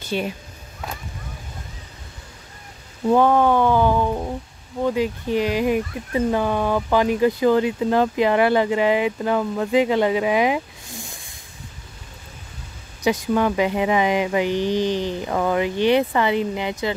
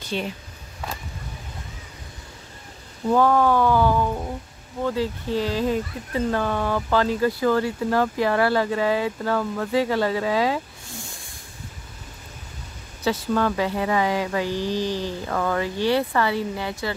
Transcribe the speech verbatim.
देखिए, वाओ, वो देखिए कितना पानी का शोर, इतना प्यारा लग रहा है, इतना मज़े का लग रहा है। चश्मा बह रहा है भाई, और ये सारी नेचुरल